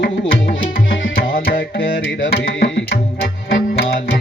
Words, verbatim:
ಪಾಲಕರಿರಬೇಕು.